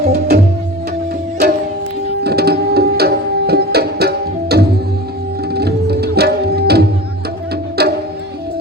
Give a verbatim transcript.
(no speech)